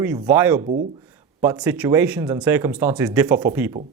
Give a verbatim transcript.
very viable, but situations and circumstances differ for people.